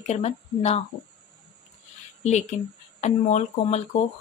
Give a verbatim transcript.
फिक्रमंद ना हो। लेकिन अनमोल कोमल को